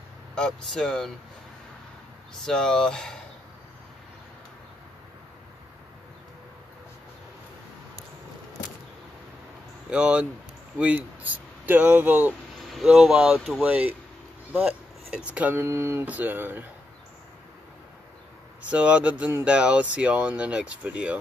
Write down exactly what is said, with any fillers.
up soon. So you know, we still have a little while to wait, but it's coming soon. So other than that, I'll see y'all in the next video.